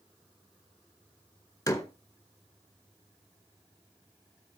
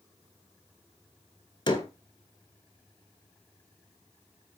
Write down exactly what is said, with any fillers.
(no speech)